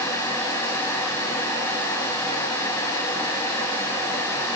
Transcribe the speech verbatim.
(no speech)